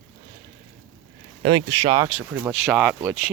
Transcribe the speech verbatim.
I think the shocks are pretty much shot, which,